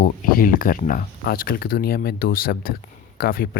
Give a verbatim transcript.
Heal करना। आजकल की दुनिया में दो शब्द काफ़ी